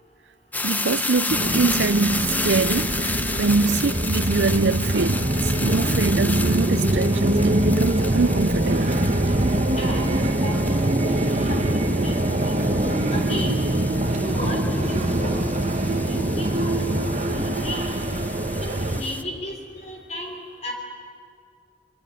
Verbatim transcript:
The first look inside is scary. When you sit with your real feelings, no filters, no distractions, it becomes uncomfortable.